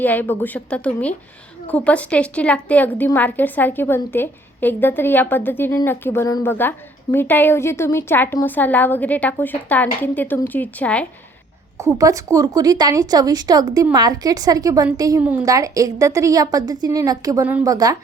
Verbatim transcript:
आहे, बघू शकता तुम्ही. खूपच टेस्टी लागते, अगदी मार्केटसारखी बनते. एकदा तरी या पद्धतीने नक्की बनवून बघा. मिठाऐवजी तुम्ही चाट मसाला वगैरे टाकू शकता, आणखीन ते तुमची इच्छा आहे. खूपच कुरकुरीत आणि चविष्ट अगदी मार्केटसारखी बनते ही मूग डाळ. एकदा तरी या पद्धतीने नक्की बनवून बघा.